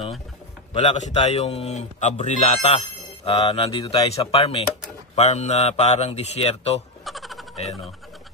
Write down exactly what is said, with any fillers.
No? Wala kasi tayong abrilata. Uh, nandito tayo sa farm eh. Farm na parang disyerto. Ayan o.